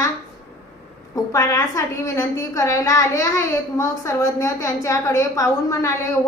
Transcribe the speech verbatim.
उपाण्यासाठी विनंती करायला आले आहेत। मग सर्वज्ञ त्यांच्याकडे पाहून म्हणाले,